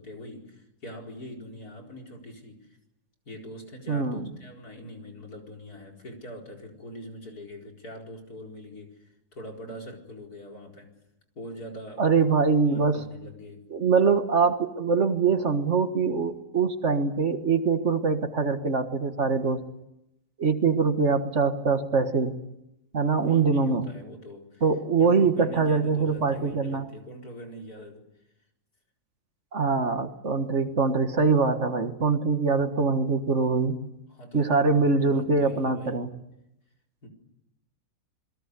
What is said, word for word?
थे वही कि हाँ भाई यही दुनिया है अपनी छोटी सी, ये दोस्त हैं, चार दोस्त हम्म। हैं अपना, इन्हीं में मतलब दुनिया है। फिर क्या होता है, फिर कॉलेज में चले गए, फिर चार दोस्त और मिल गए, थोड़ा बड़ा सर्कल हो गया वहाँ पे, और ज़्यादा अरे भाई बात बस, करने लगे। मतलब आप मतलब ये समझो कि उ- उस टाइम पे एक एक रुपया इकट्ठा करके लाते थे सारे दोस्त, एक एक रुपया पचास पचास पैसे, है ना, उन यही दिनों में। होता है वो तो, तो वही कंट्रोल करने इकट्ठा की करके आदत हो फिर जाती है पार्टी वहीं करना। निकलती है, कंट्रोल करने की आदत। हाँ, कॉन्ट्री कॉन्ट्री सही बात है भाई, कॉन्ट्री की आदत तो वहीं से शुरू हुई हाँ तो कि सारे मिलजुल के लगती है अपना भाई। करें।